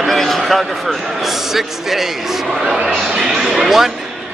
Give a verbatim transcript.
I've been in Chicago for six days. One